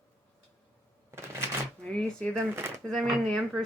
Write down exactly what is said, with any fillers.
There you see them. Because I mean, the Empress